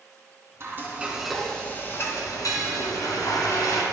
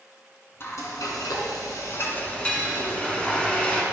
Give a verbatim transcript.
(no speech)